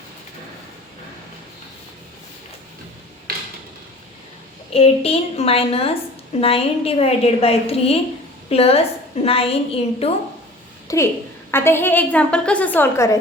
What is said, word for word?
Eighteen minus nine divided by three plus nine into three. आता हे example कसं solve करायचं.